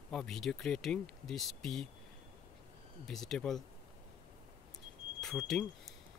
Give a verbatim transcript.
a video creating this pea vegetable fruiting